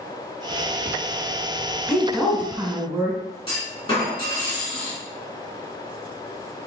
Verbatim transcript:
Hey, that was kind of work.